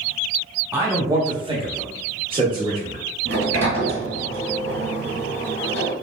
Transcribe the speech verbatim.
I don't want to think of them, said Sir Richard.